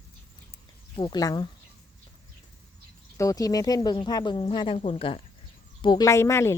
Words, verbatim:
ปลูกหลังโตที่แม่เพ่นเบิงผ้าเบิงผ้าทั้งผุนก็ปลูกไล่มาเลย